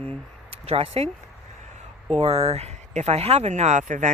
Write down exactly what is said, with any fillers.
dressing, or if I have enough, eventually